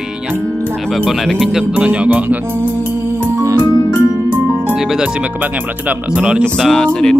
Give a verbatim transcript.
nhá. Đấy, và con này là kích thước rất là nhỏ gọn thôi. Đấy. Thì bây giờ xin mời các bác nghe một đoạn chất âm, sau đó thì chúng ta sẽ đến